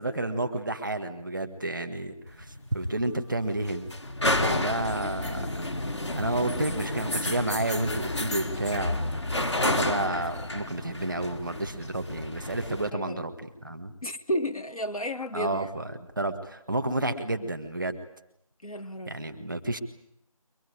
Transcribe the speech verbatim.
فاكر الموقف ده حالا بجد يعني. فبتقول لي انت بتعمل ايه هنا؟ لا انا قلت لك مش كان ما كانش جاي معايا وانت قلت لي وبتاع. ممكن بتحبني قوي ما رضيش تضربني، بس قالت ابويا طبعا ضربني فاهمه. يلا اي حد يضرب. اه ضربت. موقف مضحك جدا بجد. يا نهار أبيض. يعني ما فيش